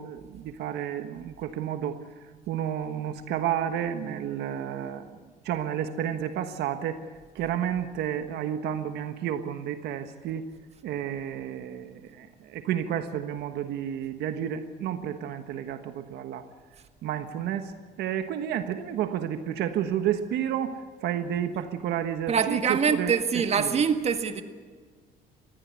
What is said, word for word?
di fare in qualche modo uno, uno scavare nel, diciamo, nelle esperienze passate, chiaramente aiutandomi anch'io con dei testi, e, e quindi questo è il mio modo di, di agire, non prettamente legato proprio alla mindfulness. E quindi niente, dimmi qualcosa di più, cioè tu sul respiro fai dei particolari esercizi? Praticamente sì, la sintesi di